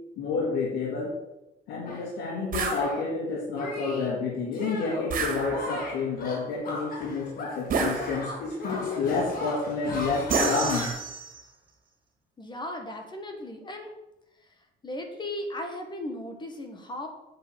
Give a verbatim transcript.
more breathable. And understanding the cycle does not solve everything. Even getting the right suffering or can means emotional satisfaction. It feels less personal and less alarming. Yeah, definitely. And lately, I have been noticing how